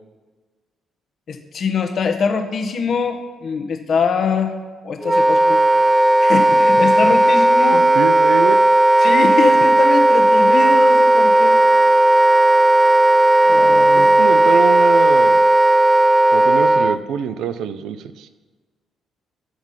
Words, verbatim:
Es sí, no, está está rotísimo, mm, está o esta se está rotísimo. Sí, sí, güey. Sí, es que están entretenidos, no sé por qué. Ah, es como entrar a una cuando teníamos a Liverpool y entrabas a los dulces.